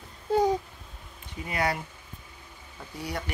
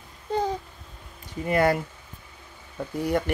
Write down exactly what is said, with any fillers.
Sino yan? Pati iyak